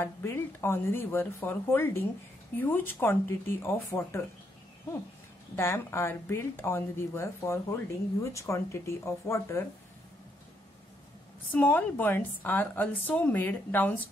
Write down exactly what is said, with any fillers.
are built on river for holding huge quantity of water. Hmm. Dam are built on river for holding huge quantity of water. Small bunds are also made downstream